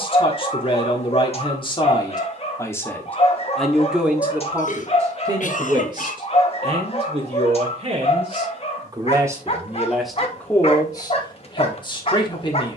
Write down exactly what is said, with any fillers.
touch the red on the right hand side, I said, and you'll go into the pocket, clean at the waist, and with your hands grasping the elastic cords, held straight up in the air.